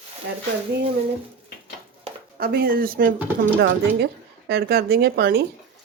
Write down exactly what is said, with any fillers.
Add कर दी है मैंने। अभी इसमें हम डाल देंगे, ऐड कर देंगे पानी।